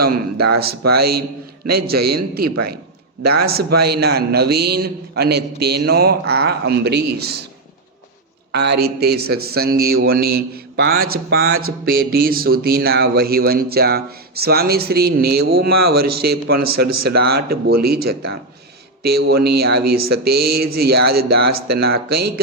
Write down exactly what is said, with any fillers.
દાસભાઈ ને જયંતીભાઈ. દાસભાઈના નવીન અને તેનો આ અમરીશ. આ રીતે સત્સંગીઓની પાંચ પાંચ પેઢી સુધીના વહીવંચા સ્વામીશ્રી નેવુંમાં વર્ષે પણ સડસડાટ બોલી જતા. તેઓની આવી સતેજ યાદદાસ્તના કંઈક